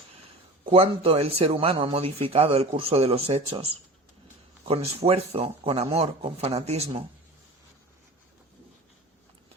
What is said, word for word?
Cuánto el ser humano ha modificado el curso de los hechos, con esfuerzo, con amor, con fanatismo.